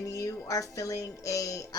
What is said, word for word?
you are filling a